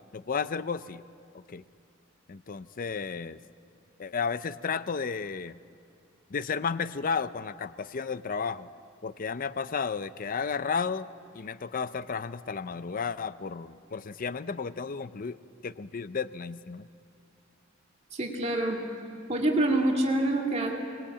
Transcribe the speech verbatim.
¿Lo puedes hacer vos? Sí. Ok. Entonces, eh, a veces trato de, de ser más mesurado con la captación del trabajo, porque ya me ha pasado de que he agarrado y me ha tocado estar trabajando hasta la madrugada por, por sencillamente porque tengo que cumplir, que cumplir deadlines, ¿no? Sí, claro. Oye, pero no muy chévere lo que haces.